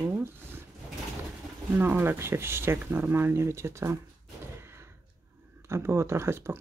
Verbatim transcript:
No Olek się wściekł normalnie, wiecie co. A było trochę spokojnie.